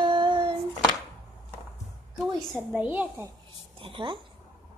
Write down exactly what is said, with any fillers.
各位小朋友的，大家好。